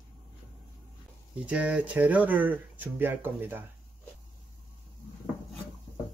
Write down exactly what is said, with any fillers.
이제 재료를 준비할 겁니다.